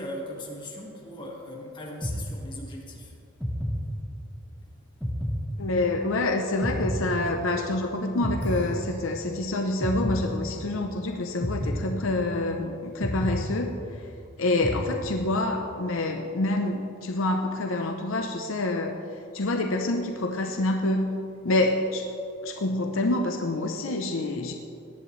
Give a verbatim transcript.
euh, comme solution pour euh, avancer sur les objectifs. Mais ouais, c'est vrai que ça, bah, je te rejoins complètement avec euh, cette, cette histoire du cerveau. Moi, j'avais aussi toujours entendu que le cerveau était très, très, très paresseux. Et en fait, tu vois, mais même, tu vois à peu près vers l'entourage, tu sais, euh, tu vois des personnes qui procrastinent un peu. Mais je, je comprends tellement parce que moi aussi, j'ai